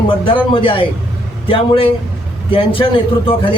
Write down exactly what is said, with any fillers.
मतदारांमध्ये आहे, त्यामुळे त्यांच्या नेतृत्वाखाली